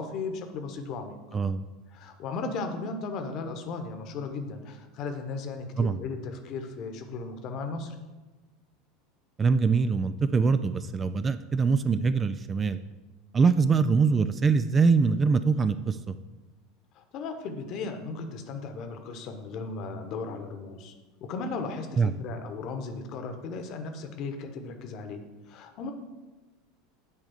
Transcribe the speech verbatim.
فيه بشكل بسيط وعميق. آه. وعمارة يعقوبيان طبعًا عليها الأسوان يعني مشهورة جدًا، خلت الناس يعني كتير طبعًا. تعيد التفكير في شكل المجتمع المصري. كلام جميل ومنطقي برضه، بس لو بدأت كده موسم الهجرة للشمال، ألاحظ بقى الرموز والرسايل إزاي من غير ما أتوه عن القصة؟ طبعًا في البداية ممكن تستمتع بقى بالقصة من غير ما تدوّر على الرموز، وكمان لو لاحظت فعلًا. فكرة أو رمز بيتكرر كده اسأل نفسك ليه الكاتب ركز عليه. عمومًا